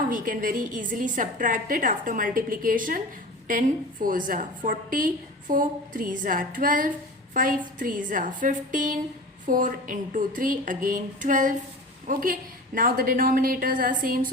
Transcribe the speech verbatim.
we can very easily subtract it after multiplication. ten fours are forty, four threes are twelve, five threes are fifteen, four into three again twelve. Okay, now the denominators are same. So